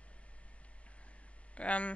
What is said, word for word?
Ähm,